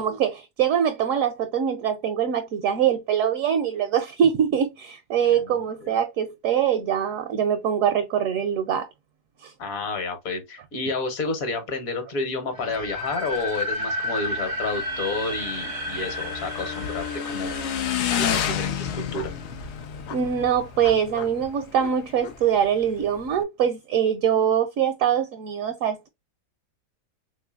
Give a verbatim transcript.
Como que llego y me tomo las fotos mientras tengo el maquillaje y el pelo bien y luego sí, eh, como sea que esté, ya, ya me pongo a recorrer el lugar. Ah, vea, pues. ¿Y a vos te gustaría aprender otro idioma para viajar o eres más como de usar traductor y, y eso, o sea, acostumbrarte como a las diferentes culturas? No, pues a mí me gusta mucho estudiar el idioma. Pues eh, yo fui a Estados Unidos a